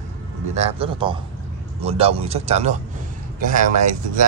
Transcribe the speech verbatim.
Việt Nam rất là to, nguồn đồng thì chắc chắn rồi. Cái hàng này thực ra